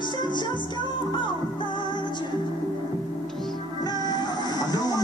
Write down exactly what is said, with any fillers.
Should just go on without you.